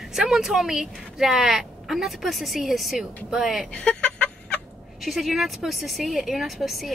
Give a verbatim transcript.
Someone told me that I'm not supposed to see his suit, but she said you're not supposed to see it. You're not supposed to see it.